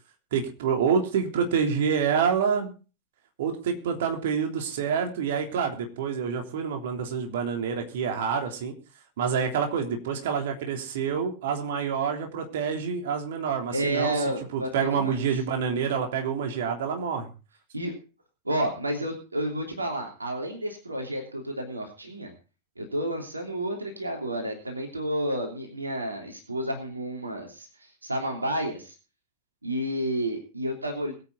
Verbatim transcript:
tem que, pro- ou tu tem que proteger ela, ou tu tem que plantar no período certo. E aí, claro, depois eu já fui numa plantação de bananeira aqui, é raro assim, mas aí é aquela coisa, depois que ela já cresceu, as maiores já protege as menores. Mas se não, se É, tipo, tu pega uma mudinha de exatamente. bananeira, ela pega uma geada, ela morre. E, ó, mas eu, eu vou te falar, além desse projeto que eu tô da minha hortinha, eu tô lançando outra aqui agora. Também tô, mi- minha esposa arrumou umas samambaias e, e eu tava olhando.